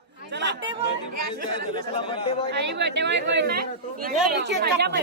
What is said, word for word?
Birthday boy कोण नाही.